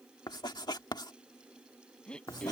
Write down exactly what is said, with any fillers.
(no speech)